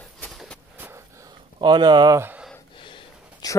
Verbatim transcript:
on a